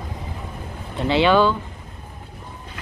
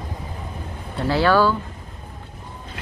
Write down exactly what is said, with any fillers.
Ito na yung